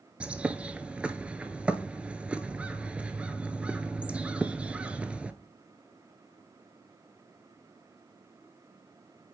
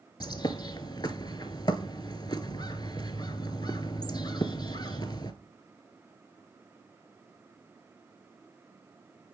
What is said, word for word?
(no speech)